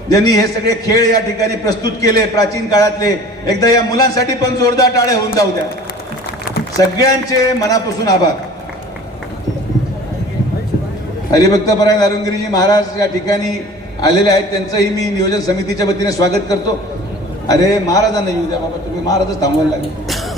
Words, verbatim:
ज्यांनी हे सगळे खेळ या ठिकाणी प्रस्तुत केले प्राचीन काळातले, एकदा या मुलांसाठी पण जोरदार टाळ्या होऊन जाऊ द्या. सगळ्यांचे मनापासून आभार. हरिभक्तपरायण अरुणगिरीजी महाराज या ठिकाणी आलेले आहेत, त्यांचंही मी नियोजन समितीच्या वतीने स्वागत करतो. अरे महाराजांना येऊ द्या बाबा, तुम्ही महाराजच थांबवायला लागले.